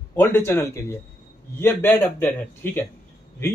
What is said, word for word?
Old channel के लिए ये बैड अपडेट है, ठीक है।